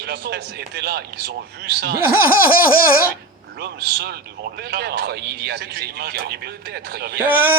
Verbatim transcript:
de la presse étaient là, ils ont vu ça. L'homme seul devant le char. Peut-être il y a des étudiants, peut-être il y a